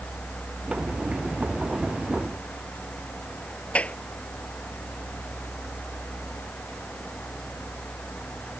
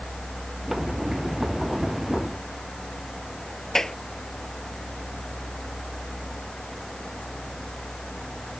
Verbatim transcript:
(no speech)